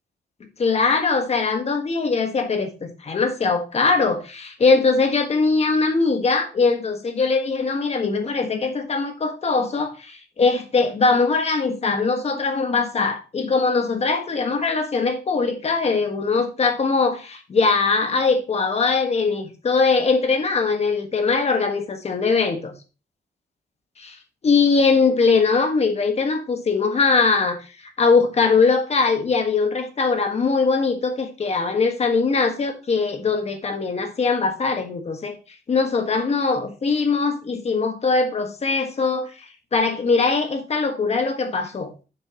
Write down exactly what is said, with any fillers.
Claro, o sea, eran dos días y yo decía, pero esto está demasiado caro. Y entonces yo tenía una amiga y entonces yo le dije, no, mira, a mí me parece que esto está muy costoso. Este, vamos a organizar nosotras un bazar. Y como nosotras estudiamos relaciones públicas, eh, uno está como ya adecuado en, en esto de entrenado en el tema de la organización de eventos. Y en pleno dos mil veinte nos pusimos a, a buscar un local y había un restaurante muy bonito que quedaba en el San Ignacio, que, donde también hacían bazares. Entonces, nosotras nos fuimos, hicimos todo el proceso para que, mira e- esta locura de lo que pasó.